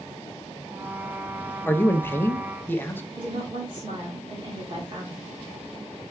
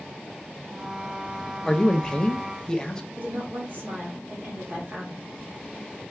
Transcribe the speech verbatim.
"Are you in pain?" he asked. He did not once smile, and ended by frowning.